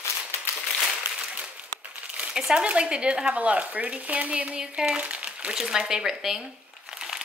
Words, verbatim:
It sounded like they didn't have a lot of fruity candy in the U K, which is my favorite thing.